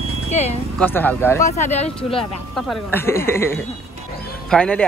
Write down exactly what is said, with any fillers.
के कस्तो खालको अरे पछाडी अलि ठुलो भ्याक्ता परेको हुन्छ फाइनली